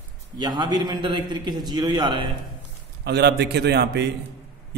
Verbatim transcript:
यहाँ भी रिमाइंडर एक तरीके से जीरो ही आ रहा है। अगर आप देखें तो यहाँ पे